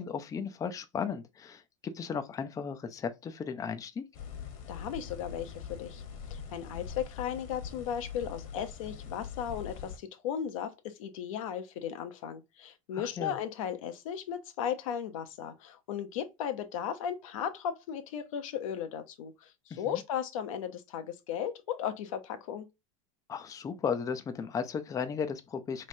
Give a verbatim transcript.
Auf jeden Fall spannend. Gibt es denn auch einfache Rezepte für den Einstieg? Da habe ich sogar welche für dich. Ein Allzweckreiniger zum Beispiel aus Essig, Wasser und etwas Zitronensaft ist ideal für den Anfang. Ach Mische ja, ein Teil Essig mit zwei Teilen Wasser und gib bei Bedarf ein paar Tropfen ätherische Öle dazu. So mhm. sparst du am Ende des Tages Geld und auch die Verpackung. Ach super, also das mit dem Allzweckreiniger, das probiere ich